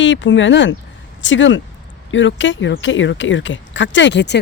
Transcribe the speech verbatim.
보면은 지금 요렇게 요렇게 요렇게 요렇게 각자의 개체가